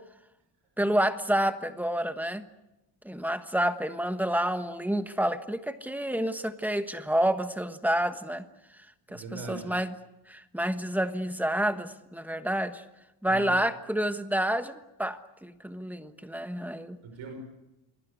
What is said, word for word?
pelo WhatsApp agora, né? Tem no WhatsApp, aí manda lá um link, fala, clica aqui, não sei o que, e te rouba seus dados, né? Porque as Verdade. pessoas mais, mais desavisadas, na verdade, vai uhum. lá, curiosidade, pá, clica no link, né? Aí eu... Eu tenho,